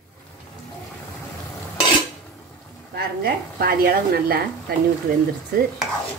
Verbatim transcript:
பாருங்க பாதி அளவு நல்லா தண்ணி விட்டு வெந்துருச்சு.